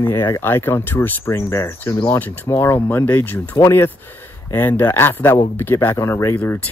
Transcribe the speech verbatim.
The Icon Tour Spring Bear. It's going to be launching tomorrow, Monday, June twentieth. And uh, after that, we'll get back on our regular routine.